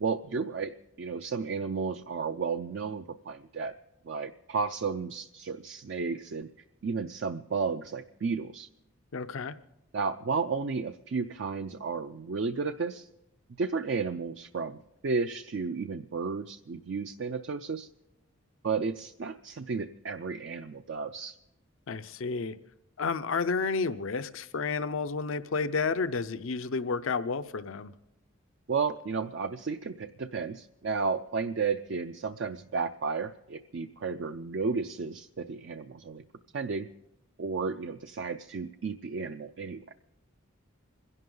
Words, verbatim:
Well, you're right. You know, some animals are well known for playing dead, like possums, certain snakes, and even some bugs like beetles. Okay. Now, while only a few kinds are really good at this, different animals from fish to even birds would use thanatosis, but it's not something that every animal does. I see. Um, are there any risks for animals when they play dead, or does it usually work out well for them? Well, you know, obviously it comp- depends. Now, playing dead can sometimes backfire if the predator notices that the animal is only pretending or, you know, decides to eat the animal anyway.